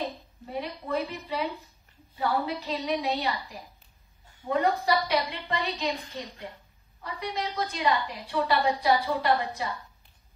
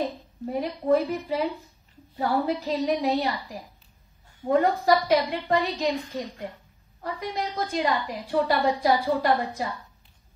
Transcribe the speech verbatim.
मेरे कोई भी फ्रेंड्स ग्राउंड में खेलने नहीं आते हैं, वो लोग सब टैबलेट पर ही गेम्स खेलते हैं और फिर मेरे को चिढ़ाते हैं, छोटा बच्चा छोटा बच्चा।